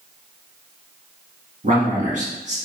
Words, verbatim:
Rum runners.